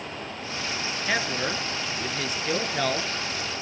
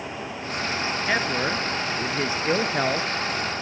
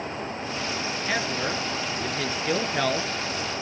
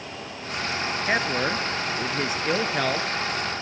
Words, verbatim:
Edward, with his ill health